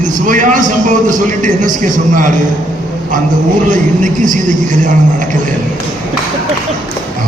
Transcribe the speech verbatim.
இது சுவையான சம்பவத்தை சொல்லிட்டு என்எஸ்கே சொன்னாரு, அந்த ஊர்ல இன்னைக்கு சீதைக்கு கல்யாணம் நடக்கல.